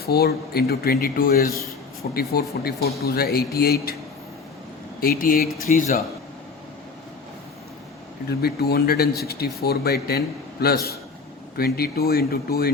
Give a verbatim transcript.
four into twenty-two is forty-four, forty-four twos are eighty-eight, eighty-eight threes are, it will be two hundred sixty-four by ten plus twenty-two into two into